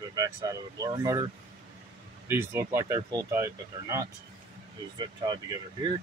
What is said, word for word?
the back side of the blower motor. These look like they're pull tight, but they're not. They're zip tied together here.